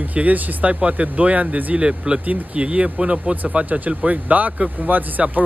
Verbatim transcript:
închiriezi și stai poate doi ani de zile plătind chirie până poți să faci acel proiect, dacă cumva ți se aprobă